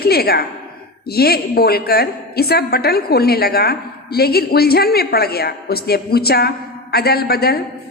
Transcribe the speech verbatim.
लेगा। ये बोलकर ईसाक बटन खोलने लगा, लेकिन उलझन में पड़ गया। उसने पूछा, अदल बदल